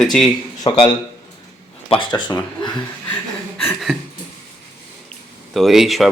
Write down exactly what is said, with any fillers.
এসেছি সকাল পাঁচটার সময়। তো এই সব